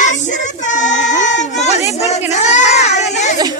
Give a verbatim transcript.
Pokoknya